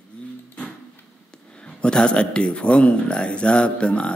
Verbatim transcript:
ወታጸድፎሙ ለአሕዛብ በመዓት